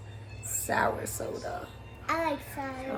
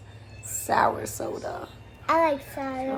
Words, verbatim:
Sour soda. I like sour.